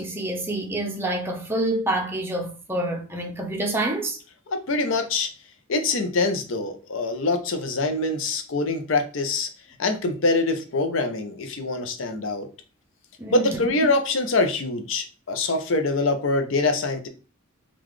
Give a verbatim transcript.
C S E is like a full package of for I mean computer science. Uh, pretty much. It's intense though. Uh, lots of assignments, coding practice, and competitive programming if you want to stand out. But the career options are huge. A software developer, data scientist,